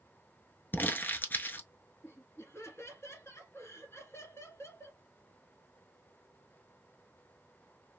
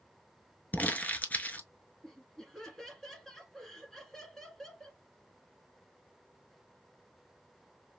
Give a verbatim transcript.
(no speech)